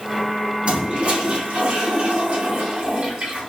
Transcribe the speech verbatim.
(no speech)